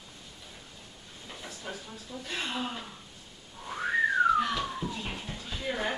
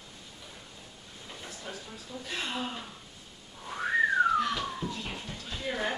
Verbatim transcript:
Close, close, close, close.